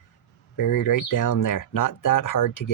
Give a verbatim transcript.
Buried right down there. Not that hard to get.